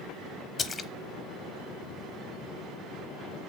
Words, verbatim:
(no speech)